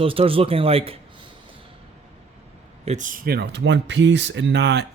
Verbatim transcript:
So it starts looking like it's, you know, it's one piece and not